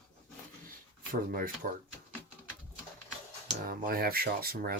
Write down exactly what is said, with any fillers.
for the most part. Um, I have shot some rounds